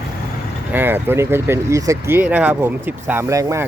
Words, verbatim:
อ่าตัวนี้ก็จะเป็นอีสกินะครับผมสิบสามแรงมาก